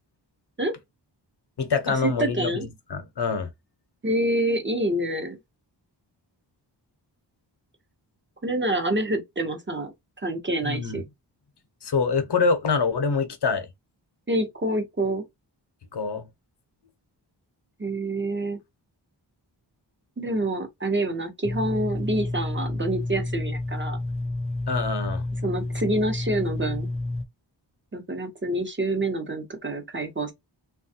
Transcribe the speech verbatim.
三鷹の森の美術館。うん。ええいいね。これなら雨降ってもさ、関係ないし。うん。そう、え、これなら俺も行きたい。え、行こう行こ行こう。へえ。でも、あれよな、基本 B さんは土日休みやから、う。うん。その次の週の分、ろくがつに週目の分とかが解放